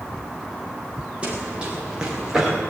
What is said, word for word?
(no speech)